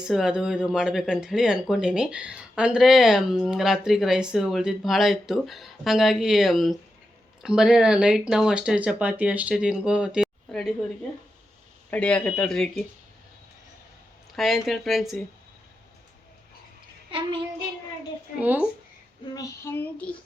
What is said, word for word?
ಅದು ಇದು ಮಾಡ್ಬೇಕಂಥೇಳಿ ಅಂದ್ಕೊಂಡೀನಿ. ಅಂದರೆ ರಾತ್ರಿಗೆ ರೈಸ್ ಉಳ್ದಿದ್ದು ಭಾಳ ಇತ್ತು, ಹಾಗಾಗಿ ಬರೀ ನೈಟ್ ನಾವು ಅಷ್ಟೇ ಚಪಾತಿ ಅಷ್ಟೇ ತಿನ್ಕೋ ತಿ ರೆಡಿ ಹೋರಿಗೆ ರೆಡಿ ಆಗತ್ತಳ್ರಿ ಈಕಿ. ಹಾಯ್ ಅಂತೇಳಿ ಫ್ರೆಂಡ್ಸಿಗೆ. ಹ್ಞೂ